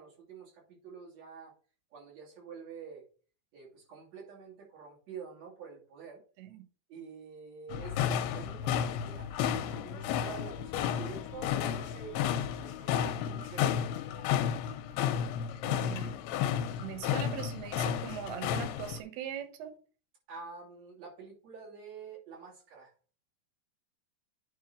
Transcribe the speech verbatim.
los últimos capítulos, ya cuando ya se vuelve eh, pues completamente corrompido, ¿no? Por el poder. Sí. Y es... Me suena, pero si me dices como alguna actuación que haya hecho. Um, la película de La Máscara.